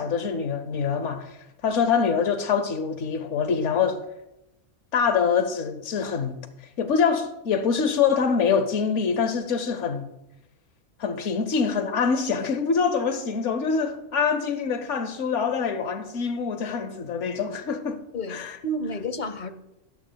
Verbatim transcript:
都是女儿女儿嘛。他说他女儿就超级无敌活力，然后大的儿子是很，也不叫，也不是说他没有精力，但是就是很很平静，很安详，不知道怎么形容，就是安安静静的看书，然后在那里玩积木这样子的那种。对，因为每个小孩